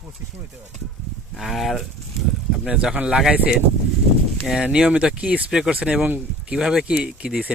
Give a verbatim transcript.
আর আপনি যখন লাগাইছেন নিয়মিত কি স্প্রে করছেন এবং কিভাবে কি কি দিয়েছেন?